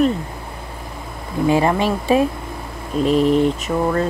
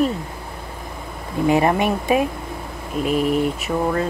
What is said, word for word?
Primeramente le echo